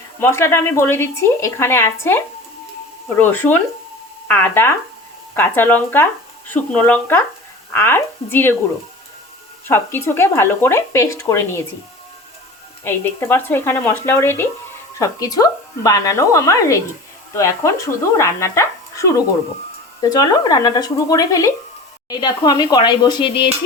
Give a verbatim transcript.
মশলাটা আমি বলে দিচ্ছি। এখানে আছে রসুন, আদা, কাঁচা লঙ্কা, শুকনো লঙ্কা আর জিরে গুঁড়ো, সব কিছুকে ভালো করে পেস্ট করে নিয়েছি। এই দেখতে পাচ্ছ এখানে মশলাও রেডি, সব কিছু বানানোও আমার রেডি। তো এখন শুধু রান্নাটা শুরু করব। তো চলো রান্নাটা শুরু করে ফেলি। এই দেখো আমি কড়াই বসিয়ে দিয়েছি।